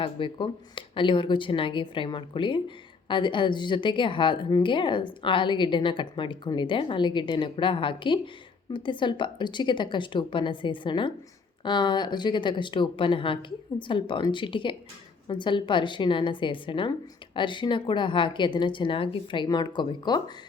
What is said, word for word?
ಆಗಬೇಕು ಅಲ್ಲಿವರೆಗೂ ಚೆನ್ನಾಗಿ ಫ್ರೈ ಮಾಡ್ಕೊಳ್ಳಿ. ಅದು ಅದ್ರ ಜೊತೆಗೆ ಹಾಗೆ ಆಲೂಗೆಡ್ಡೆನ ಕಟ್ ಮಾಡಿಕೊಂಡಿದ್ದೆ, ಆಲೂಗೆಡ್ಡೆನ ಕೂಡ ಹಾಕಿ ಮತ್ತು ಸ್ವಲ್ಪ ರುಚಿಗೆ ತಕ್ಕಷ್ಟು ಉಪ್ಪನ್ನು ಸೇರಿಸೋಣ. ರುಚಿಗೆ ತಕ್ಕಷ್ಟು ಉಪ್ಪನ್ನು ಹಾಕಿ ಒಂದು ಸ್ವಲ್ಪ ಒಂದು ಚಿಟಿಕೆ ಒಂದು ಸ್ವಲ್ಪ ಅರಿಶಿಣನ ಸೇರಿಸೋಣ. ಅರಿಶಿಣ ಕೂಡ ಹಾಕಿ ಅದನ್ನು ಚೆನ್ನಾಗಿ ಫ್ರೈ ಮಾಡ್ಕೋಬೇಕು.